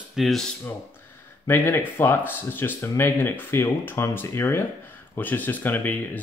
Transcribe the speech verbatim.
there's, well, magnetic flux is just the magnetic field times the area, which is just going to be